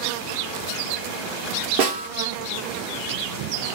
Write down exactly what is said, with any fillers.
(no speech)